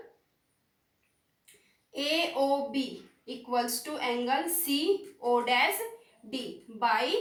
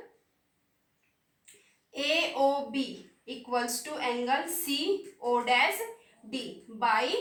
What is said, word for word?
A O B equals to angle C O dash D by